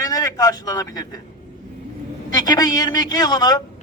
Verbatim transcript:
verilerek karşılanabilirdi. iki bin yirmi iki yılını